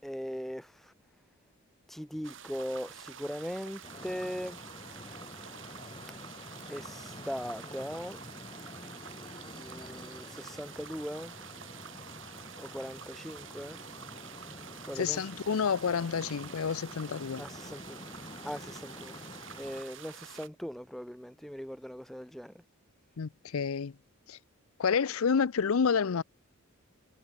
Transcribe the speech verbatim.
E ti dico sicuramente è stata sessantadue o quarantacinque? sessantuno o quarantacinque o settantadue? Ah, sessantuno. Ah, sessantuno. Eh, no, sessantuno probabilmente, io mi ricordo una cosa del genere. Ok. Qual è il fiume più lungo del mondo?